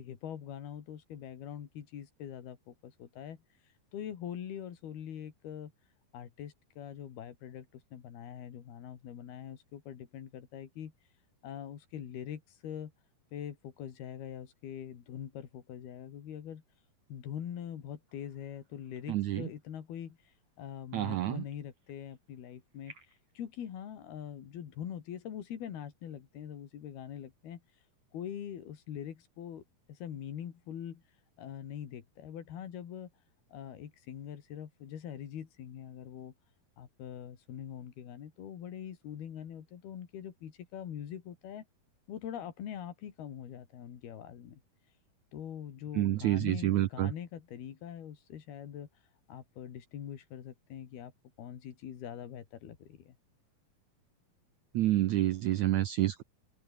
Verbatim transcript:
Hip hop गाना हो तो उसके बैकग्राउंड की चीज़ पे ज़्यादा फ़ोकस होता है। तो ये होल्ली और सोल्ली एक आर्टिस्ट का जो बाय प्रोडक्ट उसने बनाया है, जो गाना उसने बनाया है उसके ऊपर डिपेंड करता है कि अ, उसके लिरिक्स पे फ़ोकस जाएगा या उसके धुन पर फ़ोकस जाएगा क्योंकि अगर धुन बहुत तेज़ है तो हाँ लिरिक्स जी। इतना कोई अ, हाँ, महत्व हाँ। नहीं रखते हैं अपनी लाइफ़ में क्योंकि हाँ अ, जो धुन होती है सब उसी पे नाचने लगते हैं, सब उसी पे गाने लगते हैं। कोई उस लिरिक्स को ऐसा मीनिंगफुल अ, नहीं देखता है बट हाँ जब अ, एक सिंगर सिर्फ जैसे अरिजीत सिंह है अगर वो आप अ, सुने हो उनके गाने तो वो बड़े ही सूदिंग गाने होते हैं तो उनके जो पीछे का म्यूज़िक होता है वो थोड़ा अपने आप ही कम हो जाता है उनकी आवाज़ में। तो जो हुँ, जी, जी, गाने जी, बिल्कुल। गाने का तरीका है उससे शायद आप डिस्टिंग्विश कर सकते हैं कि आपको कौन-सी चीज़ ज़्यादा बेहतर लग रही है। हुँ, जी, जी, जी, मैं इस चीज़ को